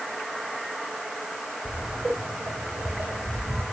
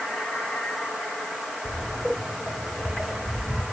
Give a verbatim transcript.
(no speech)